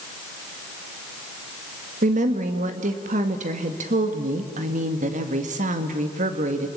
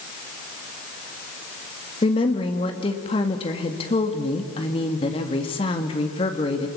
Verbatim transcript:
Remembering what Dick Parmenter had told me, I mean that every sound reverberated